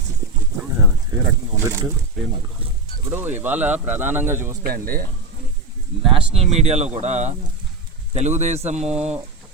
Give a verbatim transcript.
ఇప్పుడు ఇవాళ ప్రధానంగా చూస్తే అండి నేషనల్ మీడియాలో కూడా తెలుగుదేశము